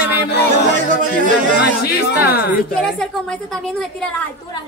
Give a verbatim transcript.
Machista. Si quiere ser como este también no se tira a las alturas.